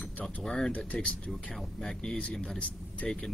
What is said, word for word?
ductal iron that takes into account magnesium that is taken